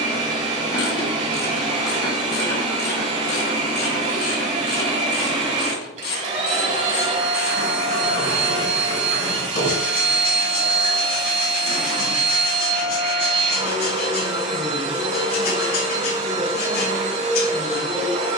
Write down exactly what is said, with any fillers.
(no speech)